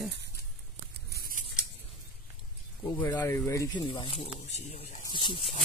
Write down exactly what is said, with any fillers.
Go where are you ready? Can you buy?